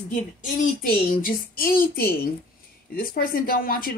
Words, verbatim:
give anything, just anything. If this person don't want you